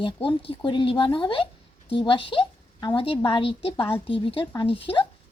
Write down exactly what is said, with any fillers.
এখন কি করে লিবানো হবে? যে পাশে আমাদের বাড়িতে বালতির ভিতর পানি ছিল